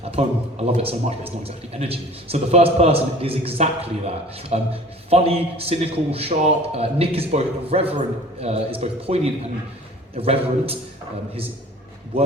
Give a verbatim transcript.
A poem, I love it so much, but it's not exactly energy. So the first person is exactly that. Um, funny, cynical, sharp. Uh, Nick is both irreverent, uh, is both poignant and irreverent. Um, his